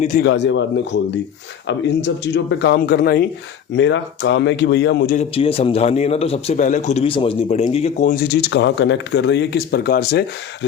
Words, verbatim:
थी, गाजियाबाद ने खोल दी। अब इन सब चीज़ों पे काम करना ही मेरा काम है कि भैया मुझे जब चीज़ें समझानी है ना तो सबसे पहले खुद भी समझनी पड़ेंगी कि कौन सी चीज़ कहाँ कनेक्ट कर रही है, किस प्रकार से